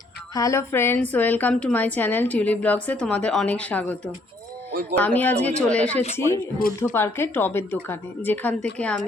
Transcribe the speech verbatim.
Hello friends, welcome to my channel tulip ব্লগসে তোমাদের অনেক স্বাগত। আমি আজকে চলে এসেছি বুদ্ধ পার্কে টবের দোকানে, যেখান থেকে আমি